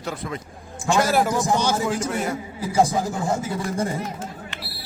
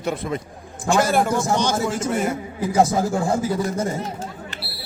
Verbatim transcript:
तरफ से भाई इनका स्वागत और हार्दिक अभिनंदन है।